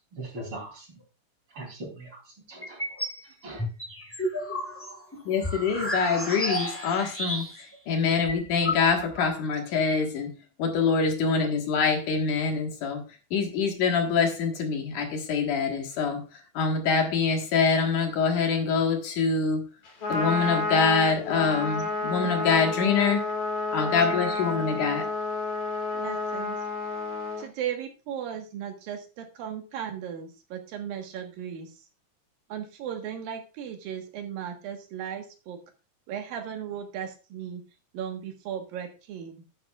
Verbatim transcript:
This is awesome. Absolutely awesome. Yes, it is. I agree. It's awesome. Amen. And we thank God for Prophet Martez and what the Lord is doing in his life. Amen. And so he's he's been a blessing to me. I can say that. And so um, with that being said, I'm going to go ahead and go to the woman of God, um, woman of God, Dreener. Uh, God bless you, woman of God. Blessings. Today we pause not just to count candles, but to measure grace, unfolding like pages in Martha's life's book, where heaven wrote destiny long before bread came.